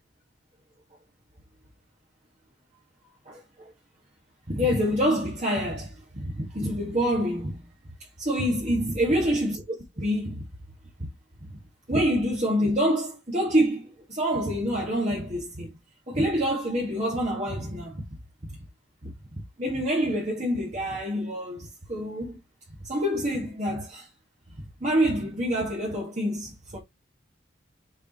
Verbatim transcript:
Yes, they will just be tired. It will be boring. So it's it's a relationship is supposed to be when you do something, don't don't keep someone will say, you know, I don't like this thing. Okay, let me just say maybe husband and wife now. Maybe when you were dating the guy, he was cool. Some people say that marriage will bring out a lot of things from